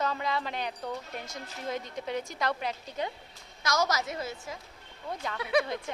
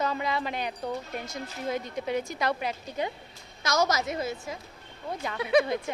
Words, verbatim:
তো আমরা মানে এত টেনশন ফ্রি হয়ে দিতে পেরেছি, তাও প্র্যাকটিক্যাল, তাও বাজে হয়েছে, ও যা হয়েছে হয়েছে।